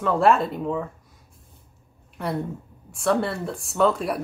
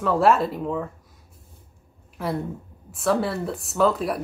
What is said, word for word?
smell that anymore. And some men that smoke, they got